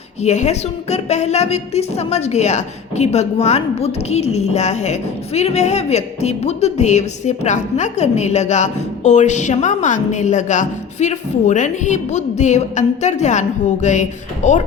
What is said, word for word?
यह सुनकर पहला व्यक्ति समझ गया कि भगवान बुद्ध की लीला है। फिर वह व्यक्ति बुद्ध देव से प्रार्थना करने लगा और क्षमा मांगने लगा। फिर फौरन ही बुद्ध देव अंतर्ध्यान हो गए और